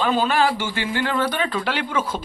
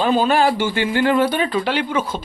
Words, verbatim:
আমার মনে হয় আর দু তিন দিনের ভেতরে টোটালি পুরো